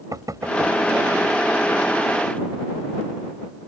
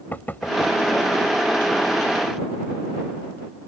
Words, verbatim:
(no speech)